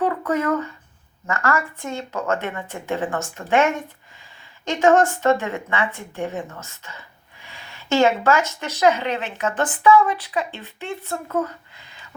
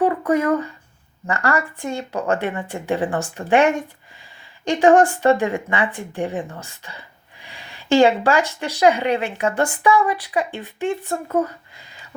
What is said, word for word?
куркою на акції по одинадцять дев'яносто дев'ять. І того сто дев'ятнадцять дев'яносто. І як бачите, ще гривенька доставочка і в підсумку